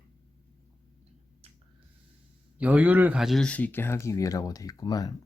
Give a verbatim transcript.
여유를 가질 수 있게 하기 위해라고 되어 있구만.